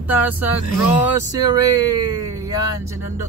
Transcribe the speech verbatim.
Ta sa grocery. Yan, sinundot